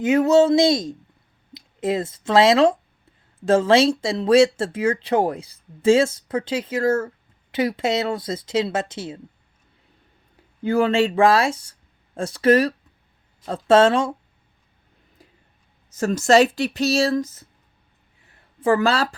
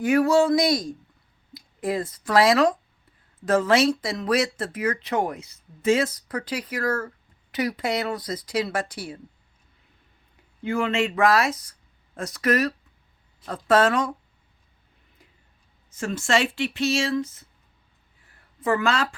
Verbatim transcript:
you will need is flannel, the length and width of your choice. This particular two panels is ten by ten. You will need rice, a scoop, a funnel, some safety pins. For my